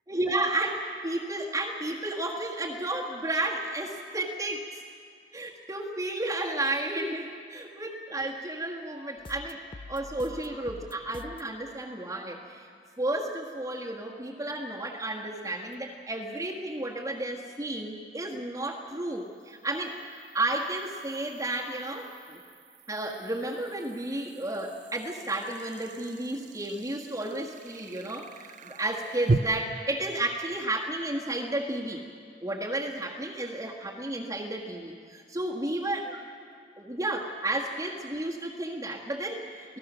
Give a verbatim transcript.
Yeah, and people and people often adopt brand aesthetics to feel aligned with cultural movements. I mean, or social groups. I, I don't understand why. First of all, you know, people are not understanding that everything, whatever they're seeing, is not true. I mean, I can say that, you know, uh, remember when we uh, at the starting when the T Vs came, we used to always feel, you know, as kids that it is actually happening inside the T V. Whatever is happening is uh, happening inside the T V. So we were, yeah, as kids we used to think that, but then